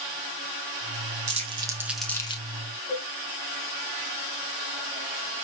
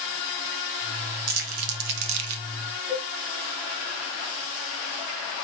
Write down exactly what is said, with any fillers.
(no speech)